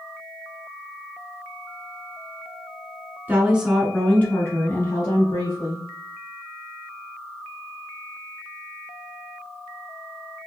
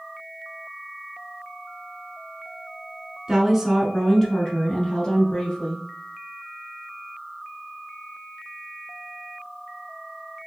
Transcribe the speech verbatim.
Dolly saw it rowing toward her and held on bravely.